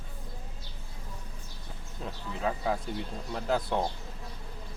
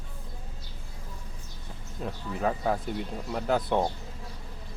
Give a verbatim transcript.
วิรักคาสวิตมาด้าสอง